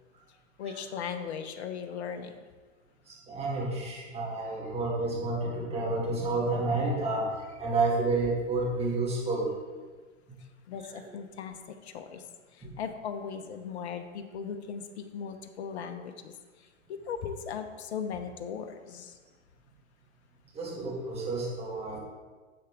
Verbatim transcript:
Which language are you learning? Spanish. I have always wanted to travel to South America, and I figure it would be useful. That's a fantastic choice. I've always admired people who can speak multiple languages. It opens up so many doors. The slow process, though,